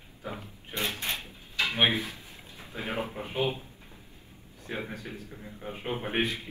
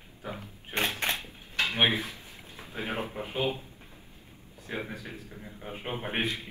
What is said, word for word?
там через многих тренеров прошел, все относились ко мне хорошо, болельщики